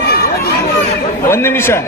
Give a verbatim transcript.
ಒಂದು ನಿಮಿಷ